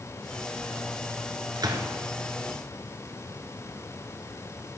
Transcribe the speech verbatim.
(no speech)